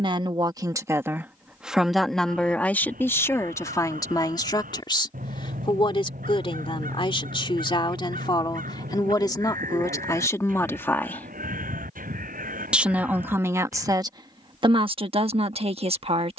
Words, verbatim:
Men walking together. From that number, I should be sure to find my instructors. For what is good in them, I should choose out and follow, and what is not good, I should modify. Chanel, on coming out, said, "The master does not take his part,